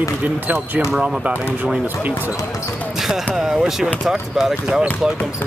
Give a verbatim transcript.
He didn't tell Jim Rome about Angelina's Pizza. I wish he would have talked about it because I would have plugged him for